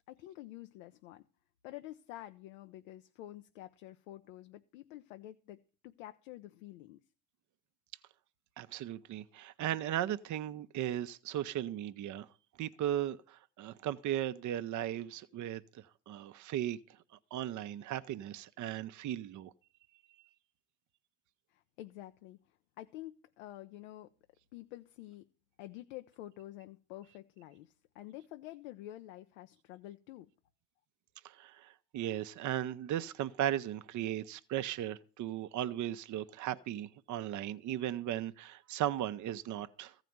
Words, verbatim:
I think a useless one. But it is sad, you know, because phones capture photos, but people forget the, to capture the feelings. Absolutely. And another thing is social media. People uh, compare their lives with uh, fake uh, online happiness and feel low. Exactly. I think, uh, you know, people see edited photos and perfect lives, and they forget the real life has struggle too. Yes, and this comparison creates pressure to always look happy online, even when someone is not.